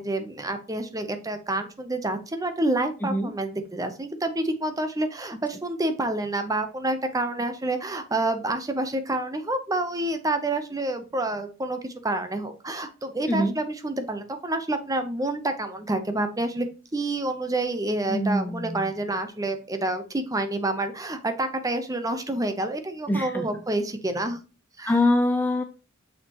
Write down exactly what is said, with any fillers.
যে আপনি আসলে একটা গান শুনতে যাচ্ছেন বা একটা লাইভ হু, হু। পারফরম্যান্স দেখতে যাচ্ছেন। কিন্তু আপনি ঠিকমতো আসলে আ জি। শুনতেই পারলেন না বা কোন একটা কারণে আসলে আ আশেপাশের কারণে হোক বা ওই তাদের আসলে প্র কোন কিছু কারণে হোক। তো হু, এটা হু। আসলে আপনি শুনতে পারলেন। তখন আসলে আপনার মনটা কেমন থাকে? বা আপনি আসলে কি অনুযায়ী এ এটা মনে করেন হুম। যে না আসলে এটা ঠিক হয়নি বা আমার আ টাকাটাই আসলে নষ্ট হয়ে গেল। এটা কি কখনো অনুভব হয়েছে কিনা? আ